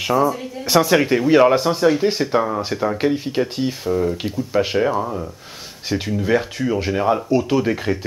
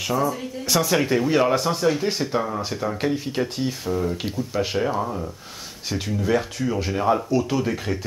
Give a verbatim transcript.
Sincérité. Sincérité, oui. Alors la sincérité, c'est un, c'est un qualificatif euh, qui coûte pas cher. Hein. C'est une vertu en général auto-décrétée.